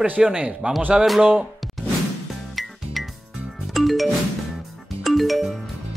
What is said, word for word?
expresiones. ¡Vamos a verlo!